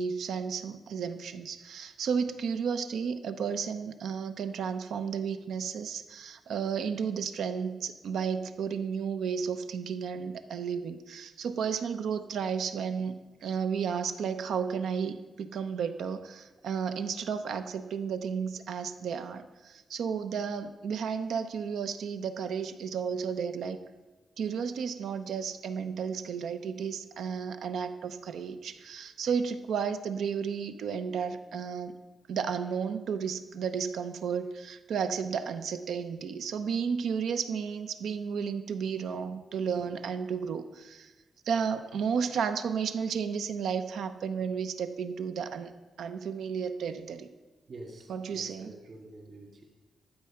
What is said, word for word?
beliefs and some assumptions. So, with curiosity, a person uh, can transform the weaknesses uh, into the strengths by exploring new ways of thinking and uh, living. So, personal growth thrives when uh, we ask, like, how can I become better uh, instead of accepting the things as they are. So, the behind the curiosity, the courage is also there. Like, curiosity is not just a mental skill, right? It is uh, an act of courage. So it requires the bravery to enter um, the unknown, to risk the discomfort, to accept the uncertainty. So being curious means being willing to be wrong, to learn and to grow. The most transformational changes in life happen when we step into the un- unfamiliar territory. What you Yes, I say? totally agree with you.